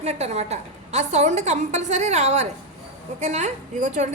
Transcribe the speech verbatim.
అనమాట. ఆ sound compulsory రావాలి, ఓకేనా? ఇగో చూడండి.